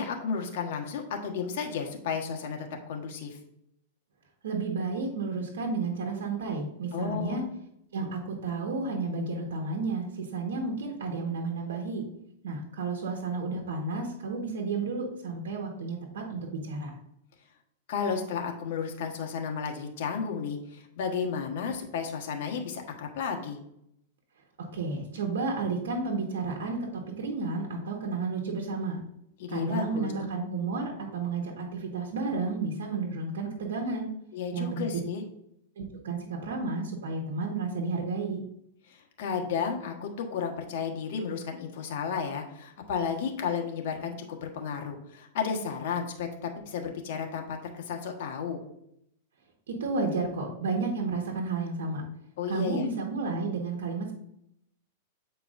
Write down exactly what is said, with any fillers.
Aku meluruskan langsung atau diam saja supaya suasana tetap kondusif? Lebih baik meluruskan dengan cara santai. Misalnya, Oh, yang aku tahu hanya bagian utamanya, sisanya mungkin ada yang menambah-nambahi. Nah, kalau suasana udah panas, kamu bisa diam dulu sampai waktunya tepat untuk bicara. kalau setelah aku meluruskan suasana malah jadi canggung nih, bagaimana supaya suasananya bisa akrab lagi? Oke, coba alihkan pembicaraan ke topik ringan atau kenangan lucu bersama. Ide Kadang bagus. menambahkan humor atau mengajak aktivitas bareng bisa menurunkan ketegangan. Iya Yang juga penting sih. menunjukkan sikap ramah supaya teman merasa dihargai. Kadang aku tuh kurang percaya diri meluruskan info salah ya, apalagi kalau menyebarkan cukup berpengaruh. Ada saran supaya tetap bisa berbicara tanpa terkesan sok tahu? Itu wajar kok, banyak yang merasakan hal yang sama. Oh iya Kamu ya, bisa mulai dengan kalimat